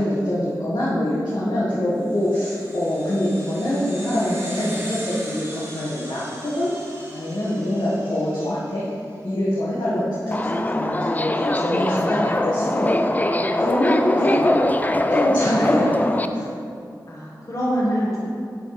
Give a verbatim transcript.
적이 있거나 뭐 이렇게 하면 들어보고 어 근데 이거는 이 사람한테는 어쩔 수 없이 이해가 가야 된다. 혹은 아니면 누군가 더 저한테 일을 더 해달라고 부탁드리거나 저를 지나갈 때 싫은데 그러면 아 그러면은